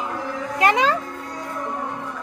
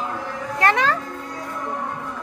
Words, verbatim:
কেন?